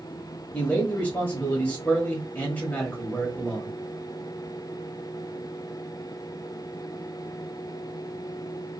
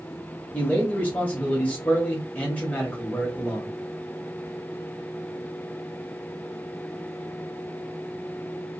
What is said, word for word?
He laid the responsibility squarely and dramatically where it belonged.